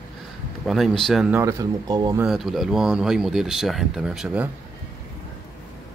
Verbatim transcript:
طبعا هي مشان نعرف المقاومات والألوان، وهي موديل الشاحن. تمام شباب.